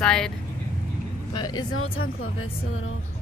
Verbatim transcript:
Side. But is Old Town Clovis a little